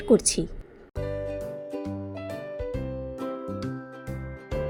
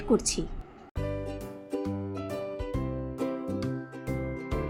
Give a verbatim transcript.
করছি।